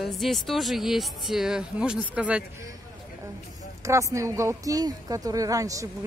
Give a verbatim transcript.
Здесь тоже есть, можно сказать, красные уголки, которые раньше были